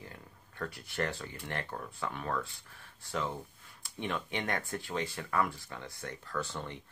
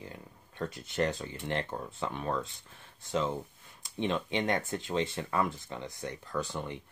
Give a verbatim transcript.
and hurt your chest or your neck or something worse. So, you know, in that situation, I'm just going to say personally,